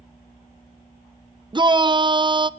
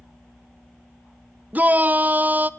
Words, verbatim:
Gol!